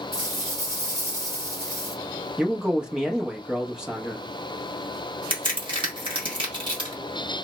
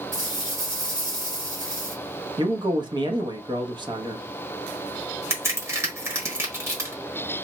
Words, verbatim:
You will go with me anyway, growled Usanga.